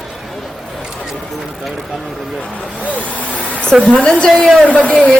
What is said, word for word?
so Dhananjaya ಅವ್ರ ಬಗ್ಗೆ